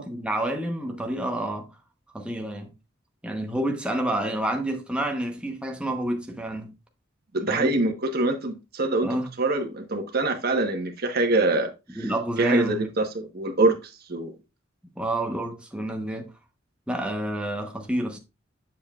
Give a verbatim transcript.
العوالم بطريقة خطيرة يعني. يعني الهوبيتس أنا بقى, بقى عندي اقتناع إن في حاجة اسمها هوبيتس فعلا. ده ده حقيقي، من كتر ما انت بتصدق وانت اه بتتفرج انت مقتنع فعلا ان في حاجه في حاجه زي دي الأقزام. بتحصل، والاوركس و... واو الأوركس والناس دي. لا آه خطيرة.